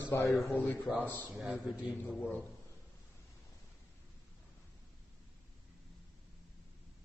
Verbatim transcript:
by your holy cross you have redeemed the world.